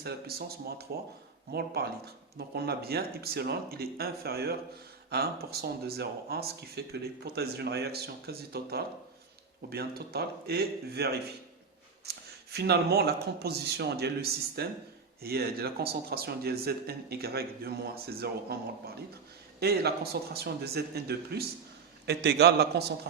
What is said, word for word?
c'est la puissance moins trois mol par litre. Donc on a bien epsilon, il est inférieur à un pour cent de zéro virgule un, ce qui fait que l'hypothèse d'une réaction quasi totale, ou bien totale, est vérifiée. Finalement, la composition de le système et de la concentration de Z N Y de moins, c'est zéro virgule un mol par litre, et la concentration de Z N de plus est égale à la concentration